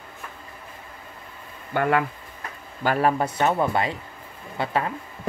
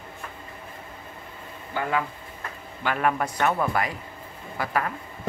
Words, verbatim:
ba mươi lăm, ba mươi lăm, ba mươi sáu, ba mươi bảy, ba mươi tám.